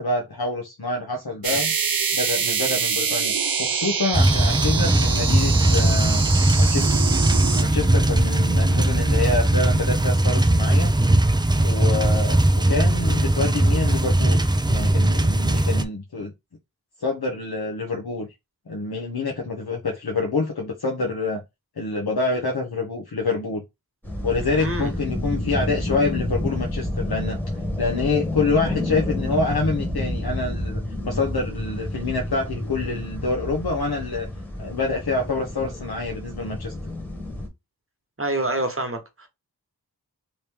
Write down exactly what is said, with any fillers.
بقى التحول الصناعي اللي حصل ده بدأ من بدأ من بريطانيا، وخصوصًا عشان عندنا مدينة مانشستر، مانشستر كانت من المدن اللي هي فعلًا بدأت فيها الثورة الصناعية، وكان بتودي المياه لليفربول، يعني كان كان تصدر لليفربول، الم المينا كانت مت كانت في ليفربول، فكانت بتصدر البضائع بتاعتها في ليفربول في ليفربول، ولذلك إمم. ممكن يكون في عداء شوية بين ليفربول ومانشستر، لأن لأن إيه كل واحد شايف إن هو أهم من التاني، أنا اللي باصدر ال في المينا بتاعتي لكل دول أوروبا، وأنا اللي بدأ فيها يعتبر الثورة الصناعية بالنسبة لمانشستر. أيوه، أيوه فاهمك.